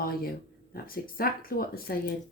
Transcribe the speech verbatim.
are you? That's exactly what they're saying.